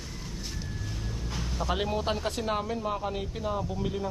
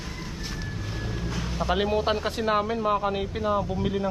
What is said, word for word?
Nakalimutan kasi namin mga kanipin na bumili ng